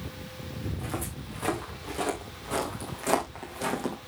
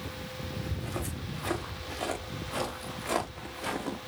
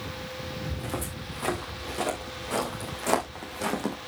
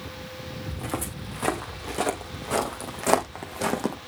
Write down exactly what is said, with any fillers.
(no speech)